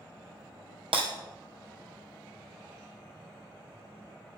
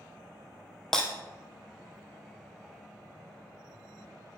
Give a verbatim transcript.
(no speech)